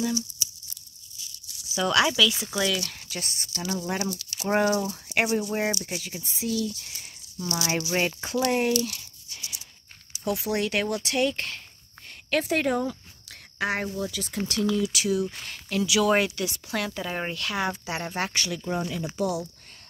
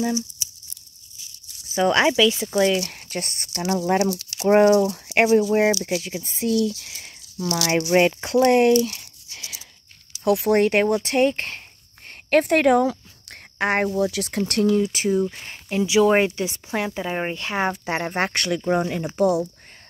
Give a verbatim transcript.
them. So I basically just gonna let them grow everywhere because you can see my red clay. Hopefully they will take. If they don't, I will just continue to enjoy this plant that I already have that I've actually grown in a bulb.